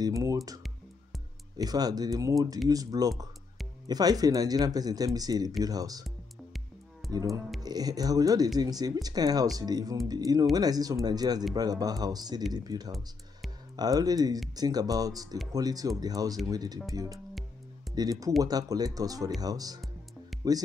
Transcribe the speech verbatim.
the mode, in fact, the mode use block. In fact, if a Nigerian person tell me say they build house, you know, I would just think say which kind of house do they even be? You know, when I see some Nigerians they brag about house, say that they build house, I already think about the quality of the house and where they build. Did they put water collectors for the house?